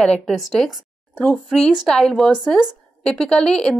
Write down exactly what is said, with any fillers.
characteristics through freestyle verses, typically in